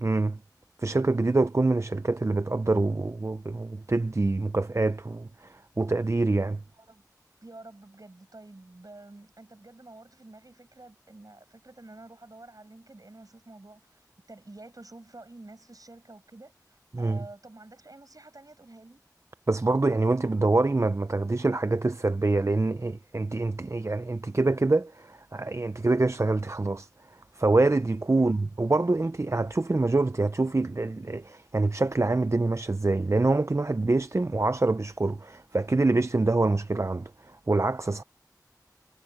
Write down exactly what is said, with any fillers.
مم. في الشركة الجديدة، وتكون من الشركات اللي بتقدر و- و- وبتدي مكافآت و... وتقدير يعني. يا رب بجد. طيب آم، انت بجد نورت في دماغي فكرة ان فكرة ان انا اروح ادور على لينكد ان واشوف موضوع الترقيات واشوف رأي الناس في الشركة وكده. مم. آه طب ما عندكش اي نصيحة تانية تقولها لي؟ بس برضو يعني وانت بتدوري ما, ما تاخديش الحاجات السلبية، لان إيه- انت انت يعني انت كده كده، يعني انت كده كده اشتغلتي خلاص. فوارد يكون، وبرضو انت هتشوفي الماجورتي، هتشوفي ال ال يعني بشكل عام الدنيا ماشية ازاي، لان هو ممكن واحد بيشتم وعشرة بيشكروا، فاكيد اللي بيشتم ده هو المشكلة عنده، والعكس صح.